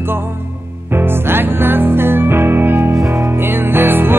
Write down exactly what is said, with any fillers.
gone. It's like nothing in this world.